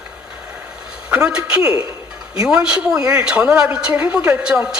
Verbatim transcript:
그리고 특히 유월 십오일 전원합의체 회부 결정